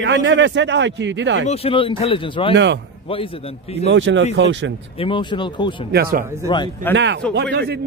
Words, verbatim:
I never said I Q, did I? Emotional intelligence, right? No. What is it then? Please Emotional quotient. Emotional quotient. That's right. Right. And now, so, what wait, does wait. it mean?